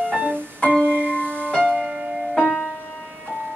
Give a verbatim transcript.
(no speech)